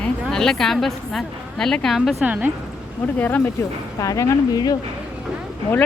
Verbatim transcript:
നല്ല ക്യാമ്പസ് നല്ല ക്യാമ്പസാണ്. ഇങ്ങോട്ട് കയറാൻ പറ്റുമോ? താഴെങ്ങാനും വീഴുമോ? മുകളിൽ